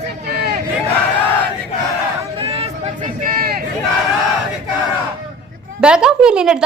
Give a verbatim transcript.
ಬೆಳಗಾವಿಯಲ್ಲಿ ನಡೆದ